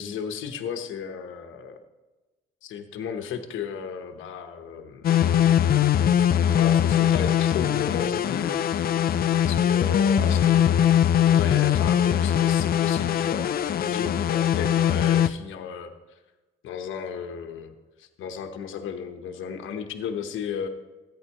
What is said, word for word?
Je disais aussi, tu vois, c'est, heu, c'est justement le fait que, heu, bah, hem, voilà, faut faut pas être trop gourmand non plus parce que, heu, parce que ouais, enfin, après c'est c'est possible, tu vois? J'ai on pourrait peut-être, heu, finir, heu, dans un, heu, dans un comment ça s'appelle? Dans dans un un épisode assez, heu